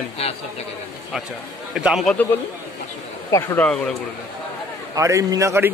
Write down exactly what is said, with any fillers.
আচ্ছা, এর দাম কত বললেন? পাঁচশো টাকা করে পড়বে। আর এই মিনাকারি